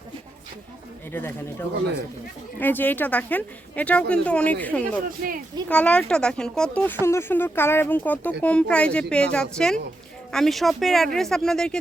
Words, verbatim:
এই যে এটা দেখেন, এটাও কিন্তু অনেক সুন্দর, কালারটা দেখেন কত সুন্দর সুন্দর কালার এবং কত কম প্রাইজে পেয়ে যাচ্ছেন। আমি শপের অ্যাড্রেস আপনাদেরকে